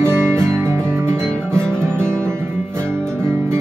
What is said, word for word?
(no speech)